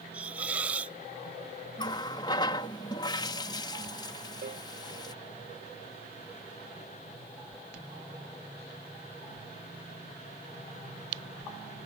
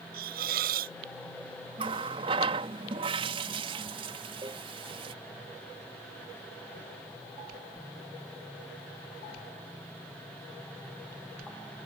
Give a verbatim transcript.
(no speech)